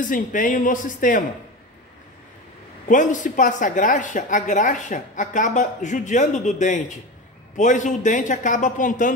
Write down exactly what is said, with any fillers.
desempenho no sistema. Quando se passa a graxa, a graxa acaba judiando do dente, pois o dente acaba apontando